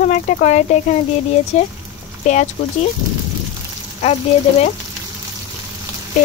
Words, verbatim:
প্রথমে একটা কড়াইতে এখানে দিয়ে দিয়েছে পেঁয়াজ কুচি আর দিয়ে দেবে